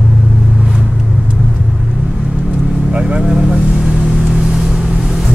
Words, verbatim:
Vai, vai, vai, vai.